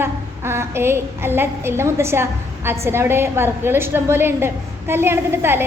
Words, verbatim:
ആ ഏയ് അല്ല ഇല്ല മുത്തശ്ശ, അച്ഛനവിടെ വർക്കുകൾ ഇഷ്ടം പോലെ ഉണ്ട്. കല്യാണത്തിൻ്റെ തലേ